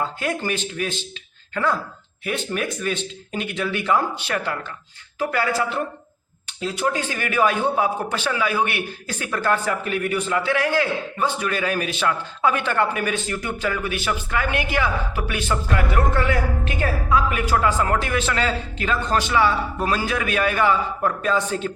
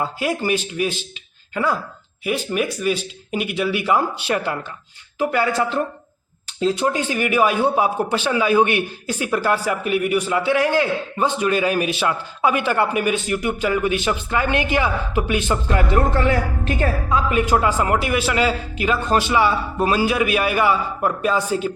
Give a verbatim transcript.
हेक मेस्ट waste, है ना, haste makes waste, यानी कि जल्दी काम शैतान का। तो प्यारे छात्रों, ये छोटी सी वीडियो आई होप आपको पसंद आई होगी। इसी प्रकार से आपके लिए वीडियो लाते रहेंगे, बस जुड़े रहें मेरे साथ। अभी तक आपने मेरे इस यूट्यूब चैनल को यदि सब्सक्राइब नहीं किया तो प्लीज सब्सक्राइब जरूर कर लें, ठीक है। आपके लिए छोटा सा मोटिवेशन है कि रख हौसला, वो मंजर भी आएगा और प्यासे की